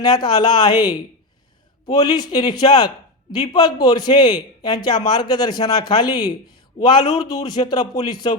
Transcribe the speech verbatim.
करण्यात आला आहे. पोलीस निरीक्षक दीपक बोरसे यांच्या मार्गदर्शनाखाली वालूर दूरक्षेत्र पोलीस चौकी